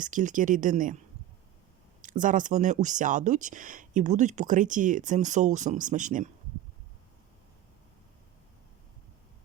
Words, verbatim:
скільки рідини. Зараз вони усядуть і будуть покриті цим соусом смачним.